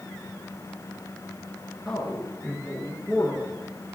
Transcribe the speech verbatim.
How in the world